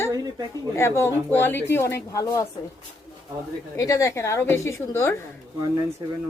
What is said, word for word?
এবং কোয়ালিটি অনেক ভালো আছে। এটা দেখেন আরো বেশি সুন্দর।